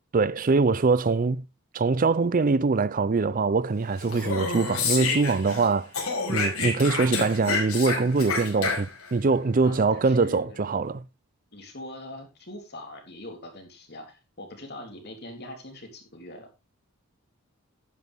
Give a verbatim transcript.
对，所以我说从从交通便利度来考虑的话，我肯定还是会选择租房，因为租房的话，你你可以随时搬家，你如果工作有变动，你你就你就只要跟着走就好了。你说租房也有个问题啊，我不知道你那边押金是几个月啊？